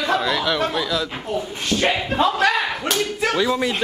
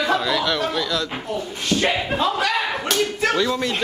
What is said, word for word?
Alright, oh, wait, uh... Oh, shit! Come back! What are you doing? What do you want me to do?